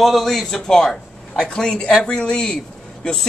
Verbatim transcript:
all the leaves apart. I cleaned every leaf. You'll see